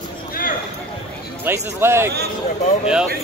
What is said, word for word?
Lace his leg. Yep.